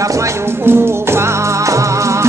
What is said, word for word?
กลับมาอยู่คู่ป่า